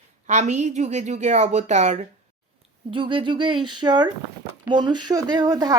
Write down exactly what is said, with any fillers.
আমিই যুগে যুগে অবতার, যুগে যুগে ঈশ্বর মনুষ্য দেহ ধারণ